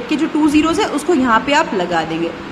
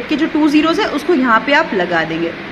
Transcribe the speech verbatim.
के जो two zeros है उसको यहाँ पे आप लगा देंगे।